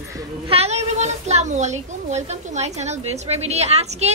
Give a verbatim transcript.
Hello everyone, আসসালামু আলাইকুম, welcome to my channel best by BD. আজকে